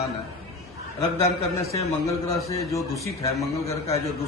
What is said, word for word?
रक्तदान करने से मंगल ग्रह से जो दूषित है, मंगल ग्रह का जो